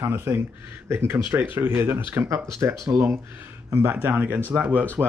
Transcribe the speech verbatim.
kind of thing. They can come straight through here, don't have to come up the steps and along and back down again, so that works well.